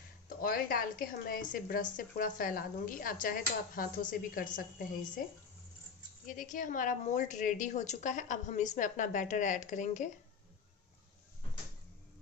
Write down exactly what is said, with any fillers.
तो ऑयल डाल के हम मैं इसे ब्रश से पूरा फैला दूंगी। आप चाहे तो आप हाथों से भी कर सकते हैं इसे। ये देखिए हमारा मोल्ड रेडी हो चुका है। अब हम इसमें अपना बैटर ऐड करेंगे।